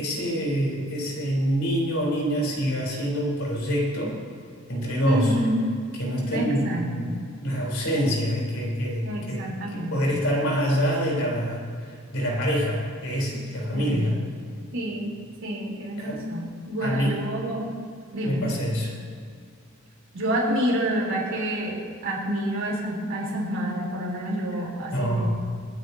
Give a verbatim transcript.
ese, ese niño o niña siga haciendo un proyecto entre dos, Ujú. que no esté Exacto, en la ausencia, que, que, que- que exactamente. poder estar más allá de la, de la pareja, que es la familia. Sí, sí, sí, tienes A, razón. a Bueno, mí yo, me dime. pasa eso. Yo admiro, de verdad que admiro a esas, a esas madres, por lo menos yo, así No,